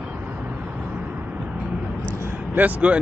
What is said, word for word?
Let's go and